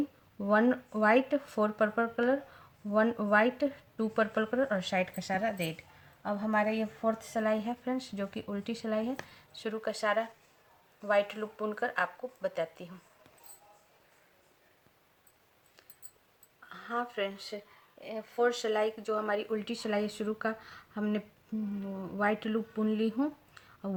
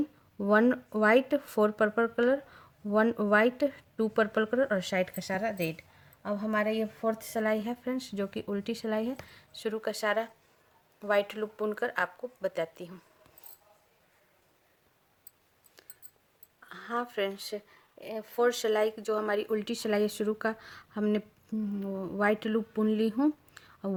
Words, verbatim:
One white four purple colour, one white to purple colour और side का सारा red. अब हमारा ये फोर्थ सिलाई है फ्रेंड्स, जो कि उल्टी सिलाई है। शुरू का सारा वाइट लूप बुनकर आपको बताती हूँ। हाँ फ्रेंड्स, फोर सिलाई जो हमारी उल्टी सिलाई है, शुरू का हमने वाइट लूप बुन ली हूँ।